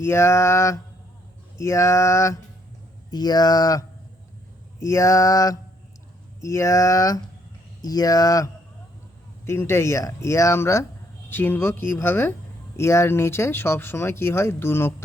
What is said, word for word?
ইয়া ইয়া ইয়া ইয়া ইয়া ইয়া তিনটে ইয়া ইয়া আমরা চিনব কিভাবে ইয়ার নিচে সব সময় কি হয় দু নোক্তা